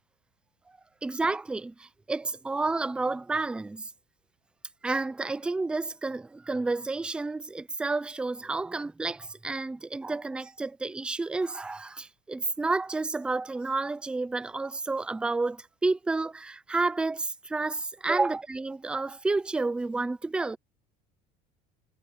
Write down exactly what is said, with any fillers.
Exactly. It's all about balance. And I think this con- conversations itself shows how complex and interconnected the issue is. It's not just about technology, but also about people, habits, trust, and the kind of future we want to build.